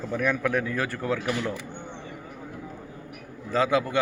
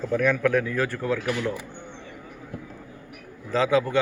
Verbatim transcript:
బనియాన్పల్లి నియోజకవర్గంలో దాదాపుగా